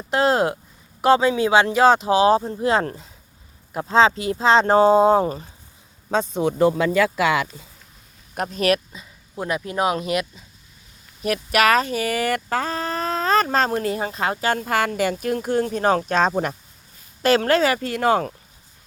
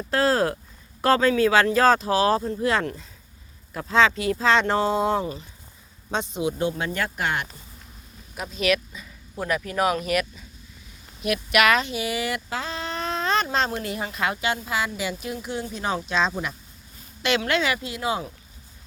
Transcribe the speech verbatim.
เตอร์ก็ไม่มีวันย่อท้อเพื่อนๆกับผ้าพีผ้านองมาสูดดมบรรยากาศกับเฮ็ดคุณน่ะพี่น้องเฮ็ดเฮ็ดจ้าเฮ็ดป้าดมามือนี้ทางขาวจันทร์พานแดงจึ้งครึ่งพี่น้องจ้าพุ่นน่ะเต็มเลยแม่พี่น้อง